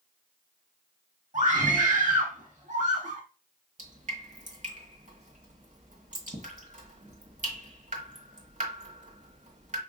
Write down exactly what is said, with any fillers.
(no speech)